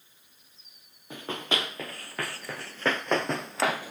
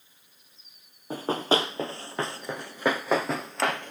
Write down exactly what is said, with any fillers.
(no speech)